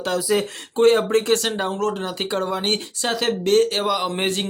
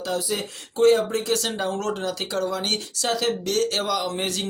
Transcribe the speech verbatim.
બતાવશે। કોઈ application download નથી કરવાની, સાથે બે એવા અમેઝિંગ